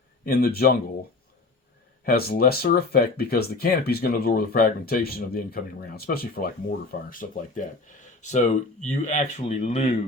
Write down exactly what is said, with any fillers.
in the jungle has lesser effect because the canopy is going to absorb the fragmentation of the incoming round, especially for like mortar fire and stuff like that. So you actually lose